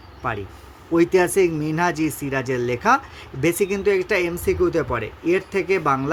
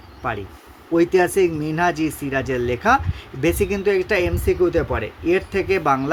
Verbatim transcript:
পারি। ঐতিহাসিক মিনহাজ ই সিরাজের লেখা, বেশি কিন্তু এটা এমসিকিউতে পড়ে, এর থেকে বাংলা